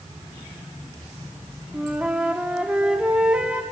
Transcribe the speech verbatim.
(no speech)